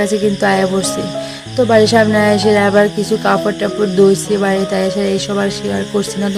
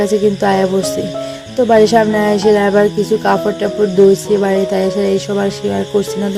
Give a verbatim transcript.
কাছে কিন্তু আয়া পড়ছি। তো বাড়ির সামনে এসে আবার কিছু কাপড় টাপড় ধুইছি, বাড়িতে এসে এইসব আর শেয়ার করছি না।